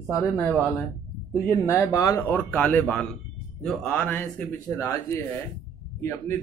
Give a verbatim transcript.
सारे नए बाल हैं। तो ये नए बाल और काले बाल जो आ रहे हैं, इसके पीछे राज ये है कि अपनी